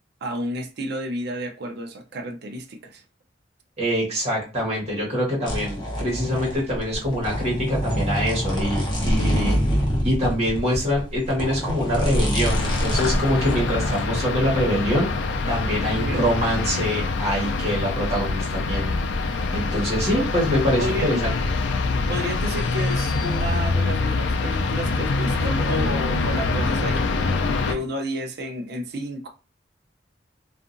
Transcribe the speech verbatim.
a un estilo de vida de acuerdo a esas características. Exactamente, yo creo que también, precisamente también es como una crítica también a eso y, y, y también muestran, eh, también es como una rebelión, entonces como que mientras están mostrando la rebelión, también hay un romance ahí que la protagonista tiene. Entonces sí, pues me parece Podría, interesante. ¿Podrías decir que es una de las mejores películas que has visto o, o la pones ahí de uno a diez en, en cinco?